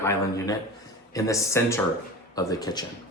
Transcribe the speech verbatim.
island unit in the center of the kitchen.